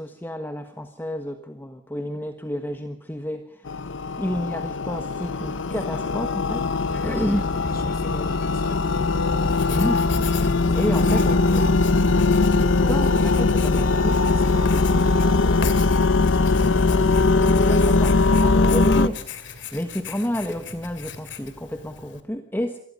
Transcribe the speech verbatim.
sociale à la française pour, pour éliminer tous les régimes privés, il n'y arrive pas, c'est une catastrophe en fait. Et en fait, dans la tête de la mais qui est vraiment mal et au final je pense qu'il est complètement corrompu et